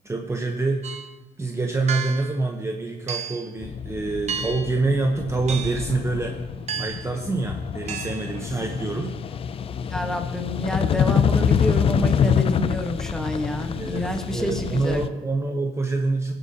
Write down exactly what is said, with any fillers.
Çöp poşeti biz geçenlerde ne zaman diye bir iki hafta oldu bir e, tavuk yemeği yaptık. Tavuğun derisini böyle ayıklarsın ya. Deriyi sevmediğim için ayıklıyorum. Ya Rabbim, yani devamını biliyorum ama yine de dinliyorum şu an ya. İğrenç bir şey çıkacak. Onu, onu o poşetin için